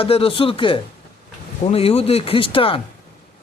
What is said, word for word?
তাদের রসুলকে কোনো ইহুদি খ্রিস্টান